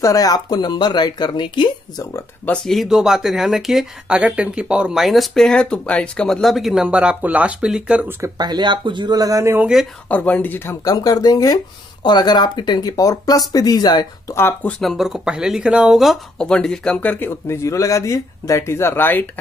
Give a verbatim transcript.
तरह आपको number right करने की जरूरत है। बस यही दो बातें ध्यान रखिए। अगर टेन की पावर माइनस पे है तो इसका मतलब है कि नंबर आपको लास्ट पे लिखकर उसके पहले आपको जीरो लगाने होंगे और वन डिजिट हम कम कर देंगे। और अगर आपकी टेन की पावर प्लस पे दी जाए तो आपको उस नंबर को पहले लिखना होगा और वन डिजिट कम करके उतने जीरो लगा दिए। That is a right